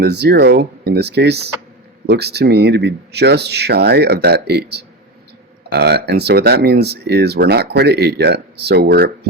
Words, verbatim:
The zero, in this case, looks to me to be just shy of that eight. Uh, and so what that means is we're not quite at eight yet, so we're at